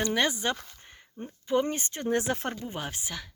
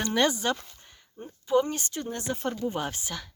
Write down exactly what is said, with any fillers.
не за, повністю не зафарбувався.